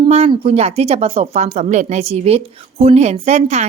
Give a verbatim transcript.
มั่นคุณอยากที่จะประสบความสำเร็จในชีวิตคุณเห็นเส้นทาง